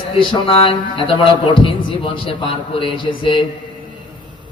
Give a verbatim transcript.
শোনায় এত বড় কঠিন জীবন সে পার করে এসেছে।